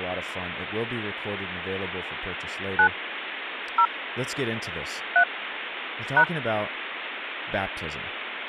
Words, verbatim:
a lot of fun. It will be recorded and available for purchase later. Let's get into this. We're talking about baptism.